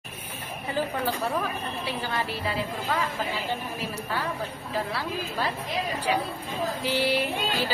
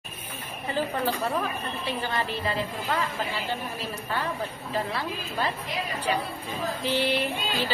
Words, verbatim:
Halo palo-palo, tinggal di dari Purba, berhadap hari mentah, berdalang, bat, cek di